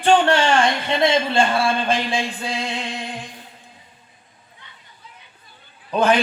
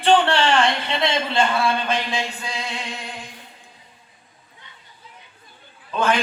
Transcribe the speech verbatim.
চোনা এখানে বলে হারামে ভাই লাইছে ও ভাই